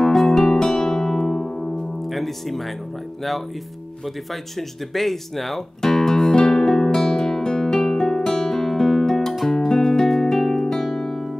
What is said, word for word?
and the C minor, right? Now, if but if I change the bass now,